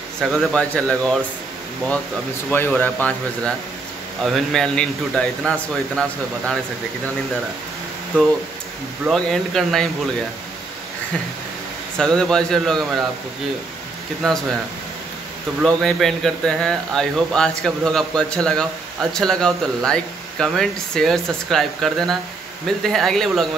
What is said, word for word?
शकल से पता चल लगा। और बहुत अभी सुबह ही हो रहा है, पाँच बज रहा है। अभी मैं नींद टूटा, इतना सो इतना सो बता नहीं सकते कितना नींद आ रहा। तो ब्लॉग एंड करना ही भूल गया। शकल से पता चल लगा मेरा आपको कि कितना सोया। तो ब्लॉग यहीं पे एंड करते हैं। आई होप आज का ब्लॉग आपको अच्छा लगा अच्छा लगा हो तो लाइक कमेंट शेयर सब्सक्राइब कर देना। मिलते हैं अगले ब्लॉग में।